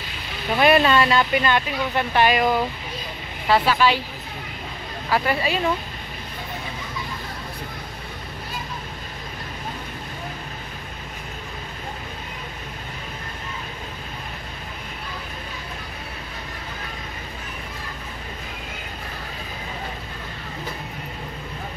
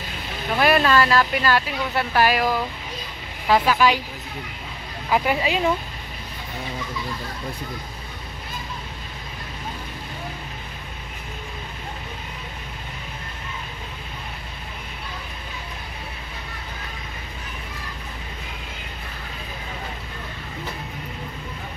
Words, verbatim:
So ngayon, hahanapin natin kung saan tayo sasakay. At ayun o.